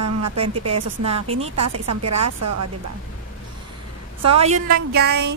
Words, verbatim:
Ang twenty pesos na kinita sa isang piraso, o diba? So, ayun lang guys.